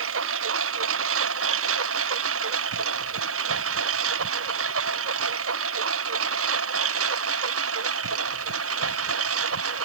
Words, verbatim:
(no speech)